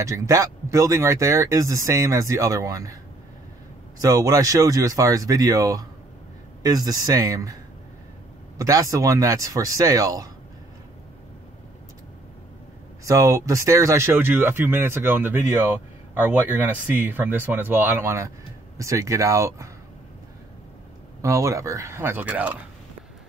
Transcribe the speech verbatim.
That building right there is the same as the other one. So what I showed you as far as video is the same, but that's the one that's for sale. So the stairs I showed you a few minutes ago in the video are what you're gonna see from this one as well. I don't wanna necessarily get out. Well, whatever, I might as well get out.